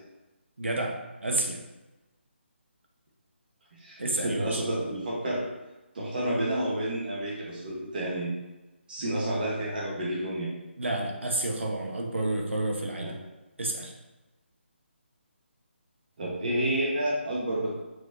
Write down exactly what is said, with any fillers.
جدع اسيا. اسال. النشرة بفكر تختار ما بينها وبين أمريكا، بس قلت يعني الصين أصلا عندها فيها حاجة بليون يعني. لا لا، اسيا طبعا اكبر قاره في العالم. اسال. طب إيه هي أكبر